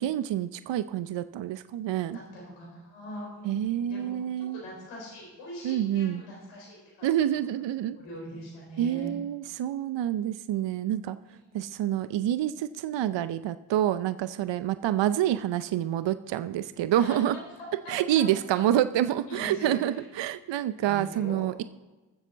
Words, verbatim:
現地に近い感じだったんですかね。へえ。うんうん。えー、そうなんですね。なんか、私、その、イギリスつながりだと、なんかそれ、またまずい話に戻っちゃうんですけど、いいですか戻っても。なんか、その、い